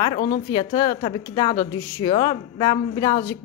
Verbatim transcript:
Onun fiyatı tabii ki daha da düşüyor. Ben birazcık